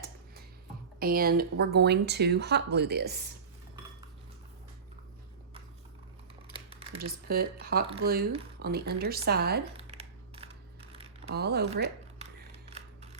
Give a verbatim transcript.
And we're going to hot glue this. Just put hot glue on the underside all over it.